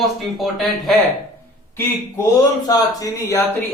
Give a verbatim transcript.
most important है कि कौन सा चीनी यात्री